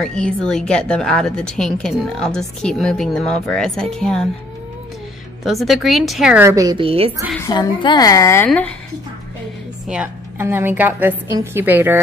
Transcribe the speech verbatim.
easily get them out of the tank, and I'll just keep moving them over as I can. Those are the green terror babies. And then, yeah, and then we got this incubator.